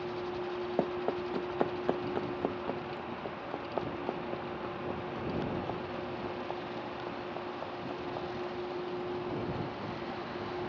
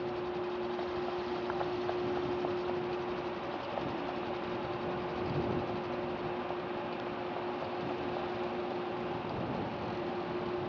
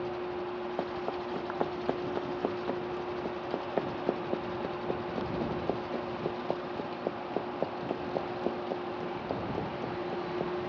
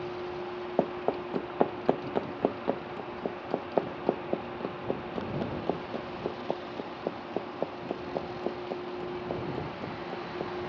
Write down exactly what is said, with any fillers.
(no speech)